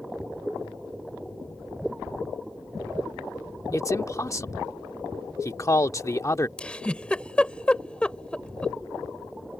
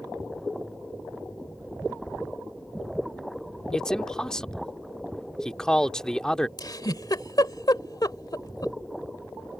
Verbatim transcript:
It's impossible. He called to the other...